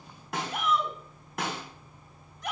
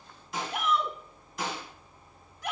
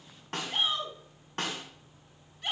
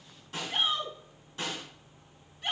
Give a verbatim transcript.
(no speech)